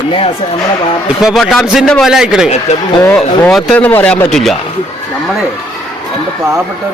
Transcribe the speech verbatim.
ഇപ്പൊ പൊട്ടാംസിന്റെ പോലെ ആയിക്കണേ പോത്തെന്ന് പറയാൻ പറ്റില്ല നമ്മളെ രണ്ട് പാവപ്പെട്ട